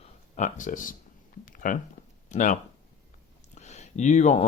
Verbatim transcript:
axis. Okay. Now, you